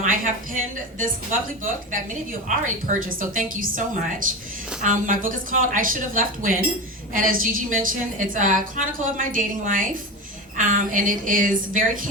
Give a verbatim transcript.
I have penned this lovely book that many of you have already purchased, so thank you so much. Um, my book is called I Should Have Left When, and as Gigi mentioned, it's a chronicle of my dating life, um, and it is very